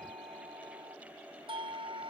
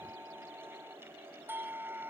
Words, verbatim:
(no speech)